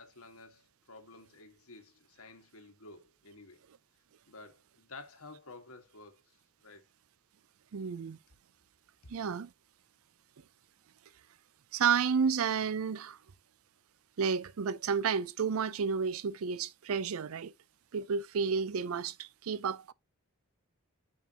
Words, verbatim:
as long as problems exist, science will grow anyway. But that's how progress works, right? Hmm. Yeah, science and like, but sometimes too much innovation creates pressure, right? People feel they must keep up